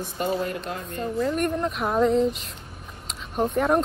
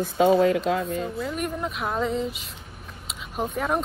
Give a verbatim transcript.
Throw away the garbage. So we're leaving the college. Hopefully I don't